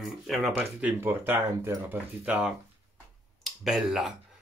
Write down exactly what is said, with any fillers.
è una partita importante, è una partita bella,